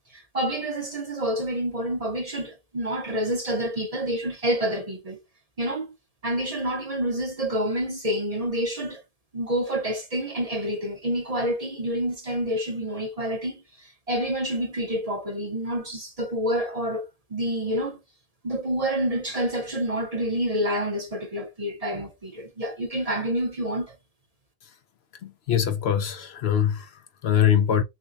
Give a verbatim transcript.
Public resistance is also very important. Public should not resist other people, they should help other people, you know, and they should not even resist the government saying, you know, they should go for testing and everything. Inequality during this time, there should be no equality. Everyone should be treated properly, not just the poor or the, you know, the poor and rich concept should not really rely on this particular period, time of period. Yeah, you can continue if you want. Yes, of course. You know, another important